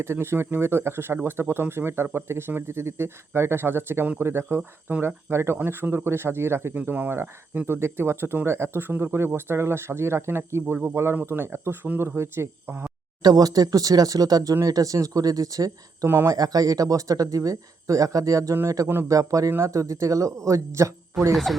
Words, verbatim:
তিনি সিমেন্ট নেবে, তো একশো ষাট বস্তা প্রথম সিমেন্ট, তারপর থেকে সিমেন্ট দিতে দিতে গাড়িটা সাজাচ্ছে কেমন করে দেখো তোমরা। গাড়িটা অনেক সুন্দর করে সাজিয়ে রাখে কিন্তু মামারা, কিন্তু দেখতে পাচ্ছ তোমরা এত সুন্দর করে বস্তাগুলো সাজিয়ে রাখে না, কি বলবো বলার মতো নয়, এত সুন্দর হয়েছে। একটা বস্তা একটু ছেঁড়া ছিল তার জন্য এটা চেঞ্জ করে দিচ্ছে, তো মামা একাই এটা বস্তাটা দিবে, তো একা দেওয়ার জন্য এটা কোনো ব্যাপারই না, তো দিতে গেল ওই যা পড়ে গেছে।